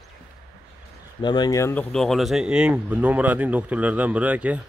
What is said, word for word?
Namanganda xudo xolasa eng nomuradin doktorlardan biri aka.